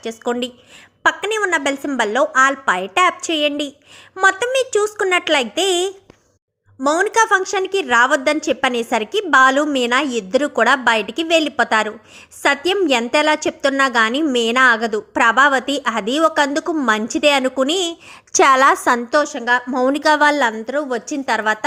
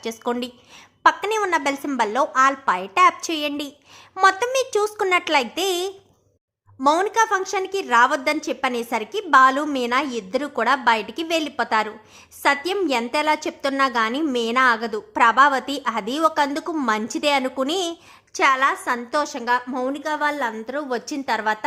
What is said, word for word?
చేసుకోండి. పక్కనే ఉన్న బెల్ సింబల్లో ఆల్ పై ట్యాప్ చేయండి. మొత్తం మీరు చూసుకున్నట్లయితే మౌనిక ఫంక్షన్కి రావద్దని చెప్పనేసరికి బాలు మీనా ఇద్దరు కూడా బయటికి వెళ్ళిపోతారు. సత్యం ఎంతలా చెప్తున్నా కానీ మీనా ఆగదు. ప్రభావతి అది ఒకందుకు మంచిదే అనుకుని చాలా సంతోషంగా మౌనిక వాళ్ళందరూ వచ్చిన తర్వాత